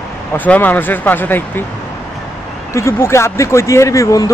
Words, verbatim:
অসহায় মানুষের পাশে থাকবি। তুই কি বুকে হাত দিয়ে কইতে হারবি বন্ধু?